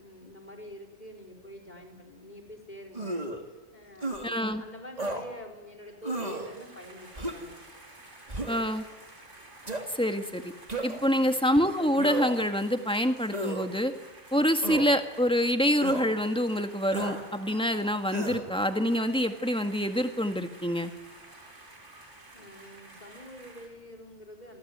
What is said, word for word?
இந்த மாதிரி இருக்கு, நீங்க போய் ஜாயின் பண்ணி நீங்க போய் சேருங்க அந்த மாதிரி என்னோட தோழி சரி சரி. இப்போ நீங்க சமூக ஊடகங்கள் வந்து பயன்படுத்தும் போது ஒரு சில ஒரு இடையூறுகள் வந்து உங்களுக்கு வரும் அப்படின்னா எதுனா வந்திருக்கா? அது நீங்க வந்து எப்படி வந்து எதிர்கொண்டிருக்கீங்க?